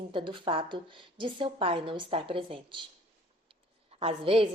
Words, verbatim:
do fato de seu pai não estar presente. Às vezes,